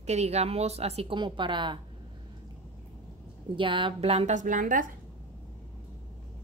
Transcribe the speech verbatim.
que digamos así como para ya blandas, blandas.